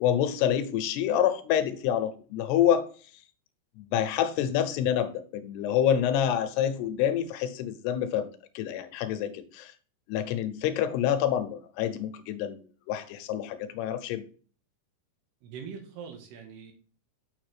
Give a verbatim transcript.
وأبُص ألاقيه في وشّي، أروح بادئ فيه على طول، اللي هو باحفّز نفسي إن أنا أبدأ، اللي هو إن أنا شايفه قدّامي فاحس بالذنب فابدأ، كده يعني حاجة زي كده. لكن الفكرة كلّها طبعًا عادي ممكن جدًا الواحد يحصل له حاجات وما يعرفش يبدأ. جميل خالص، يعني